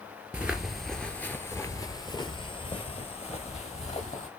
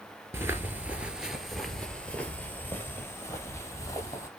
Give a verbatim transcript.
(no speech)